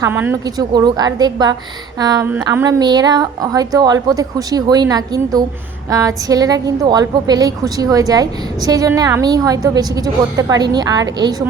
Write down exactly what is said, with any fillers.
সামান্য কিছু করুক। আর দেখবা আমরা মেয়েরা হয়তো অল্পতে খুশি হই না, কিন্তু ছেলেরা কিন্তু অল্প পেলেই খুশি হয়ে যায়। সেই জন্য আমি হয়তো বেশি কিছু করতে পারিনি। আর এই সময়